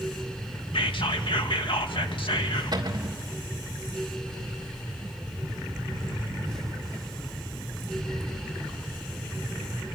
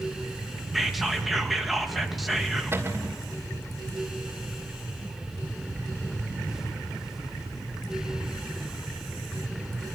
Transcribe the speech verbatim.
Anytime you will often say you.